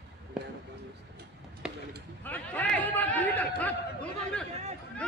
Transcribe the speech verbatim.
Hey!